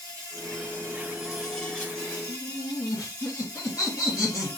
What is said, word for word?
(no speech)